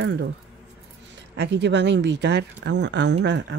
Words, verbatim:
Aquí te van a invitar a, un, a, una, a